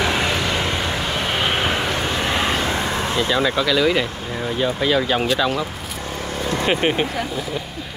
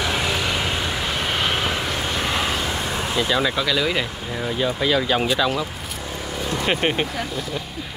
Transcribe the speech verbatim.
Nhà chỗ này có cái lưới này, vô phải vô vòng vô trong không?